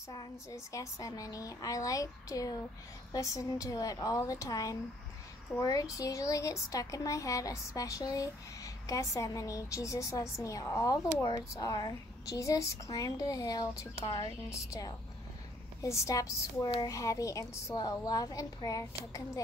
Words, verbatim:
Songs is Gethsemane. I like to listen to it all the time. The words usually get stuck in my head, especially Gethsemane. Jesus loves me. All the words are, Jesus climbed a hill to guard and still. His steps were heavy and slow. Love and prayer took him there.